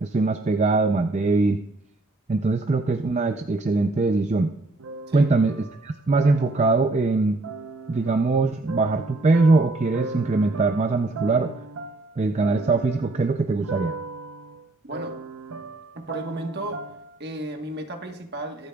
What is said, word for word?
estoy más pegado, más débil. Entonces creo que es una ex- excelente decisión. Sí. Cuéntame, ¿estás más enfocado en, digamos, bajar tu peso o quieres incrementar masa muscular, eh, ganar estado físico? ¿Qué es lo que te gustaría? Bueno, por el momento, eh, mi meta principal es